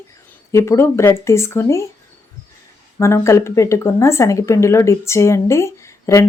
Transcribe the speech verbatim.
ఇప్పుడు బ్రెడ్ తీసుకుని మనం కలిపి పెట్టుకున్న శనగపిండిలో డిప్ చేయండి. రెండు